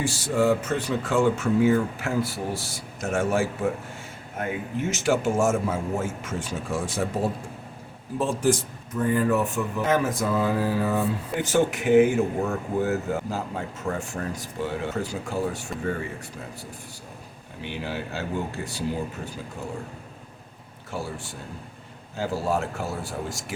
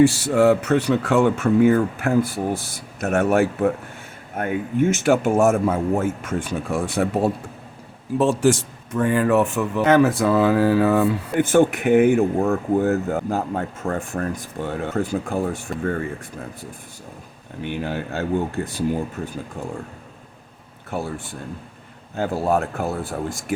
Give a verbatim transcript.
These uh, Prismacolor Premier pencils that I like, but I used up a lot of my white Prismacolors. I bought bought this brand off of uh, Amazon, and um, it's okay to work with. Uh, not my preference, but uh, Prismacolors are very expensive. So I mean, I, I will get some more Prismacolor colors in. I have a lot of colors I was getting.